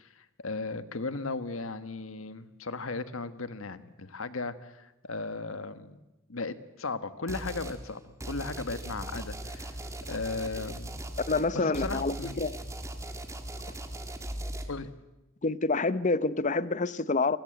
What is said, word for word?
آه كبرنا، ويعني بصراحة يا ريتنا ما كبرنا. يعني الحاجة آه بقت صعبة، كل حاجة بقت صعبة، كل حاجة بقت معقدة. آه انا بس مثلا بصراحة. على فكره قولي. كنت بحب كنت بحب حصه العربي